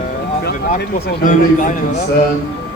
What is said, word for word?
Only concern